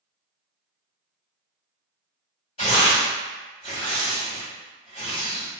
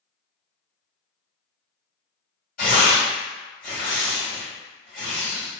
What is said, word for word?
(no speech)